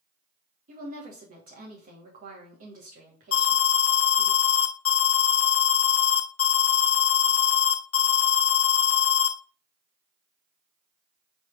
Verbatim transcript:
He will never submit to anything requiring industry and patience. And if